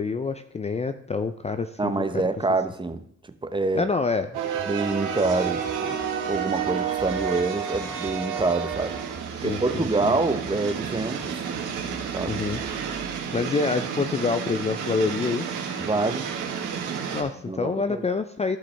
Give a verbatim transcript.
eu acho que nem é tão caro assim. Não, mas é caro, sim. Tipo, é, é não, é. Bem caro. Tipo, alguma coisa que custa mil euros é bem caro, sabe? Em Portugal é duzentos, sabe? Uhum. Mas e a de Portugal, por exemplo, valeria aí? Vale. Nossa, então vale a pena sair